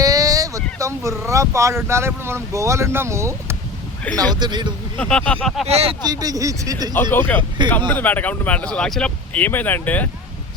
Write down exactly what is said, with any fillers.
మొత్తం బుర్రా పాడు ఉండాలి. ఇప్పుడు మనం గోవాలో ఉన్నాము. నవ్వుతూ నీడు cheating cheating. Okay okay come to the matter come to matter so యాక్చువల్గా ఏమైందంటే